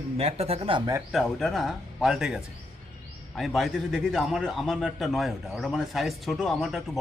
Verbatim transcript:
ম্যাটটা থাকে না, ম্যাটটা ওটা না পাল্টে গেছে। আমি বাড়িতে এসে দেখি যে আমার আমার ম্যাটটা নয়, ওটা ওটা মানে সাইজ ছোটো, আমারটা একটু